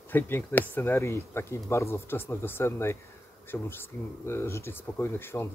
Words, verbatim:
tej pięknej scenerii, takiej bardzo wczesnowiosennej. Chciałbym wszystkim życzyć spokojnych świąt.